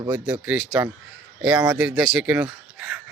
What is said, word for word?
বৌদ্ধ খ্রিস্টান এই আমাদের দেশে কেন